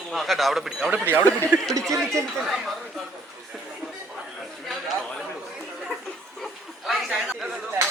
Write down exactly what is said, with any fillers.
അവിടെ പിടി അവിടെ പിടി അവിടെ പിടി പിടിച്ചില്ല